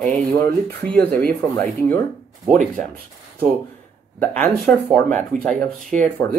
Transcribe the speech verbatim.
and you are only three years away from writing your board exams. So the answer format which I have shared for this